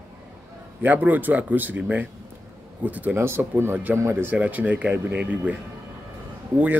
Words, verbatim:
ya bụrụ otu a ka o siri mee otuto na nsọpụrụ na ọjọọ mmadụ zara Chineke anyị bi n'eluigwe onye